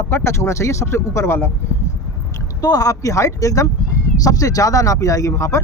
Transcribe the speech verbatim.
आपका टच होना चाहिए सबसे ऊपर वाला, तो आपकी हाइट एकदम सबसे ज़्यादा नापी जाएगी वहाँ पर।